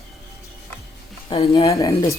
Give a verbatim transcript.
அது ரெண்டு